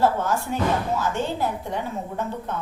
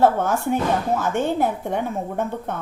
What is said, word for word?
வாசனைக்காகவும் அதே நேரத்தில் நம்ம உடம்புக்கு